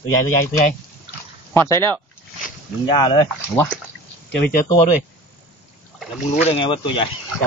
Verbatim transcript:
ตัวใหญ่ตัวใหญ่ตัวใหญ่หอดใส่แล้วดึงยาเลยวะจะไปเจอตัวด้วยแล้วมึงรู้ได้ไงว่าตัวใหญ่